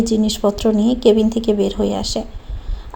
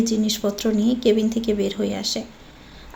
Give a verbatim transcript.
জিনিসপত্র নিয়ে কেবিন থেকে বের হয়ে আসে।